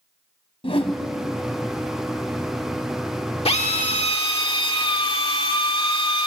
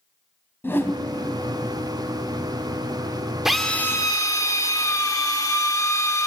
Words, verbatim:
(no speech)